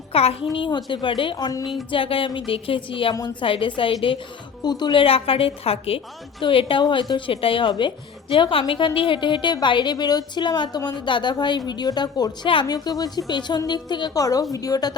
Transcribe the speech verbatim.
কাহিনী হতে পারে। অনেক জায়গায় আমি দেখেছি এমন সাইডে সাইডে পুতুলের আকারে থাকে, তো এটাও হয়তো সেটাই হবে। যাই হোক, আমি এখান দিয়ে হেঁটে হেঁটে বাইরে বেরোচ্ছিলাম আর তোমাদের দাদাভাই ভিডিওটা করছে। আমি ওকে বলছি পেছন দিক থেকে করো ভিডিওটা,